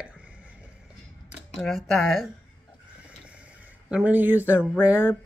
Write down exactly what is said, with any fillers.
रहता है. I'm going to use the Rare